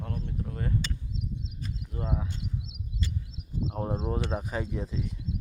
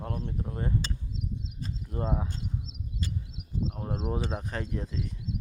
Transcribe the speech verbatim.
હાલો મિત્રો, હવે જો આ આવડા રોજડા ખાઈ ગયા થઈ